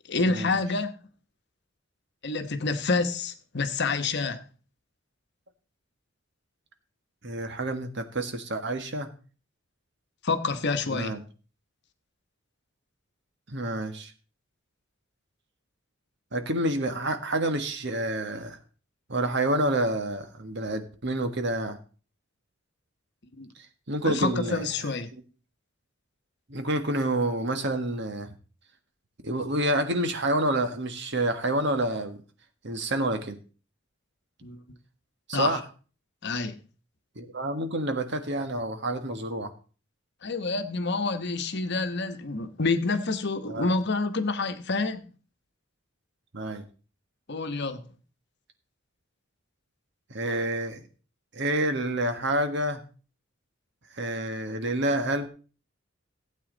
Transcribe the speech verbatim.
ايه الحاجة اللي بتتنفس بس عايشة؟ هي الحاجة اللي بتتنفس عايشة. فكر فيها شوية. ما- ماشي. أكيد مش ب... ح- حاجة مش آه، ولا حيوان ولا بني آدمين وكده يعني. ممكن فكر يكون فيها بس شوية. ممكن يكونوا مثلا آه، يبقوا- هي أكيد مش حيوان ولا مش حيوان ولا إنسان ولا كده. صح. صح؟ اي. يبقى ممكن نباتات يعني أو حاجات مزروعة. ايوه يا ابني، ما هو ده الشيء ده لازم بيتنفسوا أي. موقع كأنه حي، فاهم؟ أي. قول يلا. آه، إيه الحاجة آه، اللي لها قلب